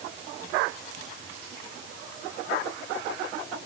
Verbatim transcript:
(no speech)